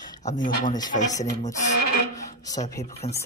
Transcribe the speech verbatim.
and the other one is facing inwards so people can see.